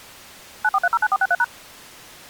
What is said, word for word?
(no speech)